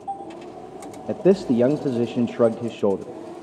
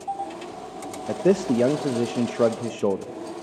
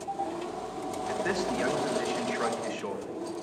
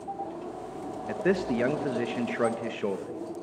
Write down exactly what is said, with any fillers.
At this, the young physician shrugged his shoulders.